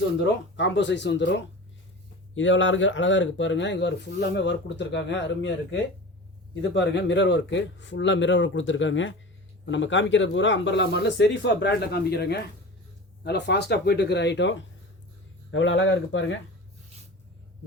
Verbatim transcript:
வந்துடும், combo size வந்துடும். இது எவ்வளோ அழகு அழகாக இருக்குது பாருங்கள். இங்கே ஒரு ஃபுல்லாமே ஒர்க் கொடுத்துருக்காங்க, அருமையாக இருக்குது. இது பாருங்கள் மிரர் ஒர்க்கு, ஃபுல்லாக மிரர் ஒர்க் கொடுத்துருக்காங்க. நம்ம காமிக்கிறது பூரா அம்பர்லா மாடலில் செரிஃபா பிராண்டில் காமிக்கிறோங்க. நல்லா ஃபாஸ்ட்டாக போயிட்டு இருக்கிற ஐட்டம். எவ்வளோ அழகாக இருக்குது பாருங்கள்.